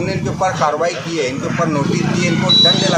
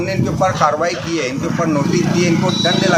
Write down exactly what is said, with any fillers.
इनके ऊपर कार्रवाई की है, इनके ऊपर नोटिस दिए, इनको दंड